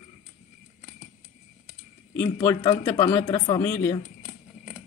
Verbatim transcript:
importante para nuestra familia.